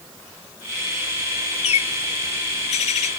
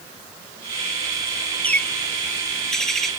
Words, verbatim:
(no speech)